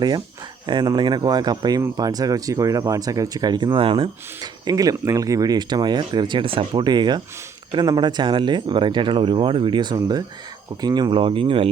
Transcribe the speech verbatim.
അറിയാം നമ്മളിങ്ങനെ കപ്പയും പാർട്സൊക്കെ വെച്ച് കോഴിയുടെ പാർട്സൊക്കെ വെച്ച് കഴിക്കുന്നതാണ്. എങ്കിലും നിങ്ങൾക്ക് ഈ വീഡിയോ ഇഷ്ടമായാൽ തീർച്ചയായിട്ടും സപ്പോർട്ട് ചെയ്യുക. പിന്നെ നമ്മുടെ ചാനലിൽ വെറൈറ്റി ആയിട്ടുള്ള ഒരുപാട് വീഡിയോസുണ്ട്, കുക്കിങ്ങും വ്ളോഗിങ്ങും എല്ലാം.